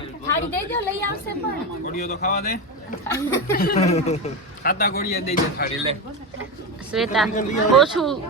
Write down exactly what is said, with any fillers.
થાળી દઈ દો, લઈ આવશે પણ કોડિયો તો ખાવા દે. ખાતા કોડિયા દઈ દે થાળી લે. શ્વેતા ઓછું